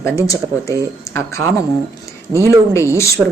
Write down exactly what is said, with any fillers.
బంధించకపోతే ఆ కామము నీలో ఉండే ఈశ్వరుడు